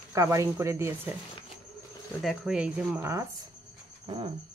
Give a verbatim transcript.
Covering করে দিয়েছে। তো দেখো এই যে মাছ, হ্যাঁ